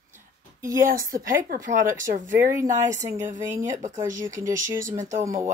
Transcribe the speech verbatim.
Yes, the paper products are very nice and convenient because you can just use them and throw them away.